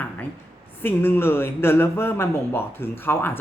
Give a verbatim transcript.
หายสิ่งหนึ่งเลย The Lover มันบ่งบอกถึงเขาอาจจะ